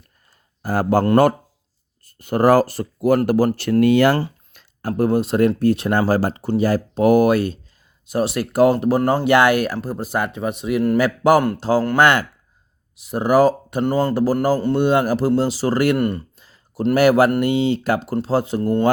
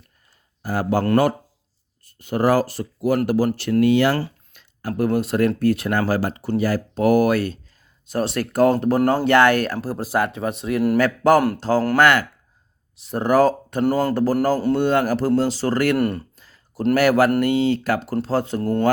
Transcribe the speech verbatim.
bằng nốt sro sực quânตำบลเชียงเนียงอำเภอเมืองสุรินทร์ปีชนามหอยบัตรคุณยายปอยสระสิกองตำบลน้องยายอำเภอปราสาทจังหวัดสุรินทร์แม่ป้อมทองมากสระทนวงตำบลน้องเมืองอำเภอเมืองสุรินทร์คุณแม่วันนี้กับคุณพ่อสงวน